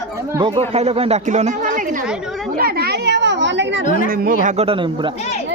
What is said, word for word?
भोग खाइल कहीं डाकिल मो भागटा नहीं पूरा।